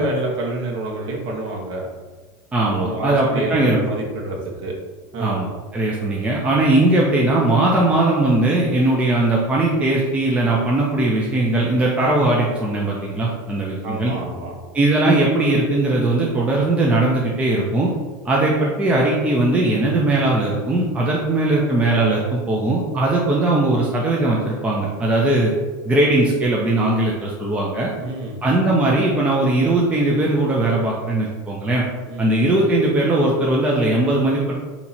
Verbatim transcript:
எல்லா கல்வி நிறுவனங்கள்லயும் பண்ணுவாங்க. ஆமா. ஒரு அது அப்படித்தான் ஆசிரியர் இருக்கும். மதிப்பிடுறதுக்கு. ஆ. ஆமா. சரியா சொன்னீங்க. ஆனா இங்க எப்படின்னா, மாதம் மாதம் வந்து என்னுடைய அந்த பணி தேர்ச்சி, இல்ல நான் பண்ணக்கூடிய விஷயங்கள், இந்த தரவு ஆடிட் சொன்னேன் பார்த்தீங்களா? அந்த விஷயங்கள். ஆமா, ஆமா. இதெல்லாம் எப்படி இருக்குங்கிறது வந்து தொடர்ந்து நடந்துகிட்டே இருக்கும். அதைப் பற்றிய அறிக்கை வந்து எனது மேலாளருக்கும், அதற்கு மேல இருக்க மேலாளருக்கும் போகும். அதுக்கு வந்து அவங்க ஒரு சதவீதம் வச்சிருப்பாங்க. அதாவது கிரேடிங் ஸ்கேல் அப்படின்னு ஆங்கிலத்தில சொல்லுவாங்க. ம். அந்த மாரி இப்ப நான் ஒரு இருபத்தி ஐந்து பேர் கூட வேலை பார்க்குறேன்னு வச்சுக்கோங்களேன். அந்த ம். இருபத்தி ஐந்து பேர்ல ஒருத்தர் வந்து அதில எண்பது மதிப்பெண்